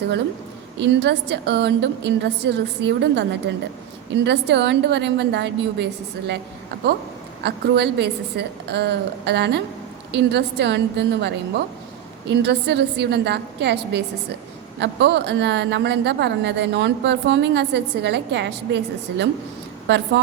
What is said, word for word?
ും interest ഏൺഡും interest റിസീവ്ഡും തന്നിട്ടുണ്ട്. Interest earned പറയുമ്പോൾ എന്താ, ഡ്യൂ ബേസിസ് അല്ലേ. അപ്പോൾ അക്രൂവൽ ബേസിസ് അതാണ് ഇൻട്രസ്റ്റ് ഏൺഡ് എന്ന് പറയുമ്പോൾ. ഇൻട്രസ്റ്റ് റിസീവ്ഡ് എന്താ, ക്യാഷ് ബേസിസ്. അപ്പോൾ നമ്മളെന്താ പറഞ്ഞത്, നോൺ പെർഫോമിംഗ് അസറ്റ്സുകളെ ക്യാഷ് ബേസിസിലും പെർഫോം